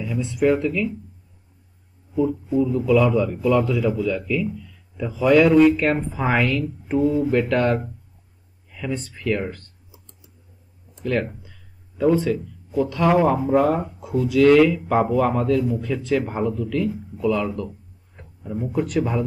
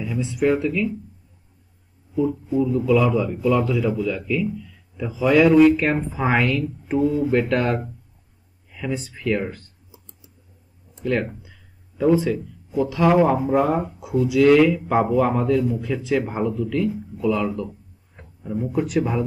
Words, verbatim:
Hemisphere তো কি ঊর্ধ্ব গোলার্ধ আর কি, গোলার্ধ যেটা বোঝায় আর কি। Where we can find to better হেমিস্ফিয়ার্স, clear? তা বলছে কোথাও আমরা খুঁজে পাবো আমাদের মুখের চেয়ে ভালো দুটি গোলার্ধ, আর মুখের চেয়ে ভালো